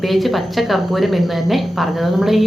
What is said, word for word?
പ്രത്യേകിച്ച് പച്ച കർപ്പൂരം എന്ന് തന്നെ പറഞ്ഞത്. നമ്മൾ ഈ